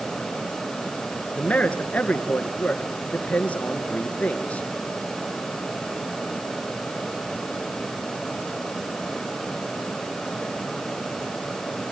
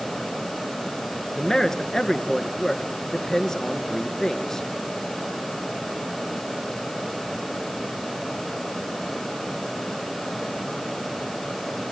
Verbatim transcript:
The merit of every poetic work depends on three things.